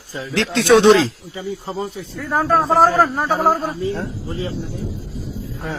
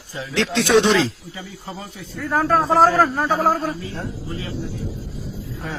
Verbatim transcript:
দীপ্তি চৌধুরী। এটা আমি খবর চাইছি। এই নামটা বলার পরে নামটা বলার পরে আমি বলি আপনাকে।